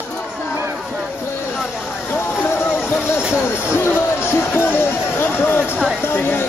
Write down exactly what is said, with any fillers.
Sulle, Sulle, Sipole, and Bronx,